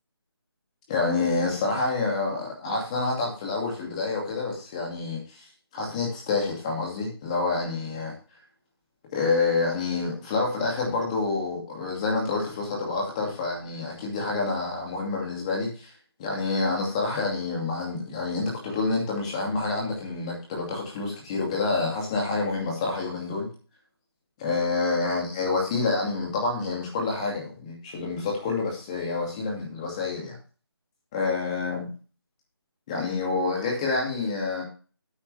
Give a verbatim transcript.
يعني الصراحة هي عارف إن أنا هاتعب في الأول في البداية وكده، بس يعني حاسس إن هي تستاهل. فاهم قصدي؟ اللي هو يعني آه، يعني في الأول وفي الآخر برضو زي ما أنت قلت فلوسها هتبقى أكتر، فيعني أكيد دي حاجة أنا مهمة بالنسبة لي. يعني أنا الصراحة يعني مع يعني أنت كنت بتقول إن أنت مش أهم حاجة عندك إنك تبقى تاخد فلوس كتير وكده. حاسس إن هي حاجة مهمة الصراحة اليومين دول. آه، يعني هي وسيلة، يعني طبعا هي مش كل حاجة، مش الانبساط كله، بس هي وسيلة من الوسائل يعني. آه، يعني وغير كده يعني